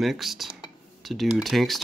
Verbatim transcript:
mixed to do tank